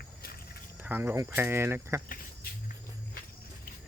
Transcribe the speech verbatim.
ทางลงแพนะครับ